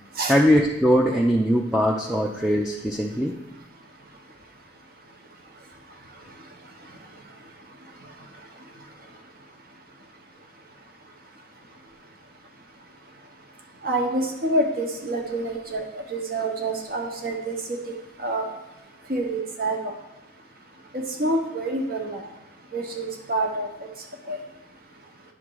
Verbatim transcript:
Have you explored any new parks or trails recently? I discovered this little nature reserve just outside the city a few weeks ago. It's not very well known, which is part of its appeal.